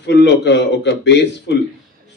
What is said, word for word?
full ఒక ఒక బేస్ఫుల్